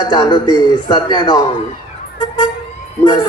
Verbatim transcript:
อาจารย์ดนตรีสัญญาณองเมื่อ